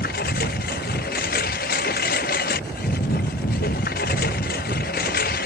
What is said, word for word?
(no speech)